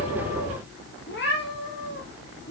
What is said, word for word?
(no speech)